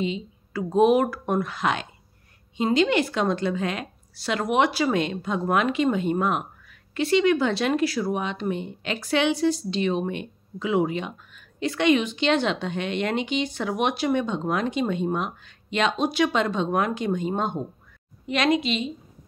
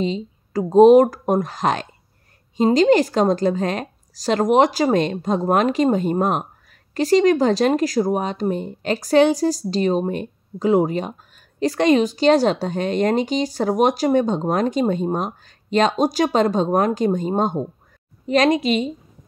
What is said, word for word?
To God on high. Hindi में इसका मतलब है सर्वोच्च में भगवान की महिमा। किसी भी भजन की शुरुआत में एक्सेल्सिस डियो में ग्लोरिया इसका यूज़ किया जाता है, यानी कि सर्वोच्च में भगवान की महिमा या उच्च पर भगवान की महिमा हो। यानी कि